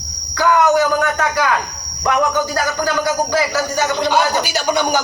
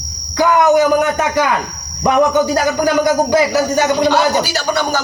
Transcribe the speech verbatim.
Kau yang mengatakan bahwa kau tidak akan pernah mengganggu Bek dan tidak akan pernah mengajar. Aku tidak pernah mengganggu.